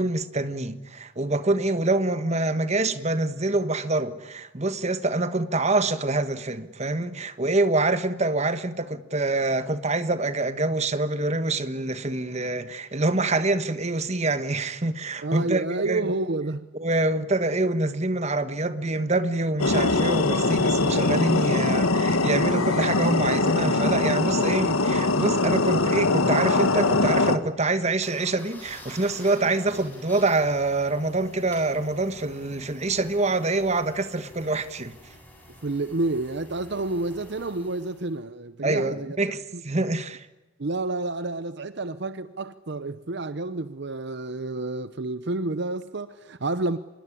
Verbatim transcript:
مستنيه وبكون ايه، ولو ما ما جاش بنزله وبحضره. بص يا اسطى انا كنت عاشق لهذا الفيلم فاهمني، وايه وعارف انت وعارف انت كنت كنت عايز ابقى ج- جو الشباب الروش اللي في ال- اللي هم حاليا في الاي او سي يعني. وابتدى ايوه ايوه هو ده. وابتدى ايه ونازلين من عربيات بي ام دبليو ومش عارف ايه ومرسيدس وشغالين ي- يعملوا كل حاجه هم عايزينها. فلا يعني بص ايه، بص انا كنت ايه كنت عارف انت كنت عارف انا كنت عايز اعيش العيشه دي، وفي نفس الوقت عايز اخد وضع رمضان كده، رمضان في ال- في العيشه دي، واقعد ايه واقعد اكسر في كل واحد فيهم. في الاثنين يعني انت عايز تاخد مميزات هنا ومميزات هنا، انت جاحد ايوه يا جدع. ميكس. لا لا لا، انا انا ساعتها انا فاكر اكتر افيه عجبني في في الفيلم ده يا اسطى. عارف لما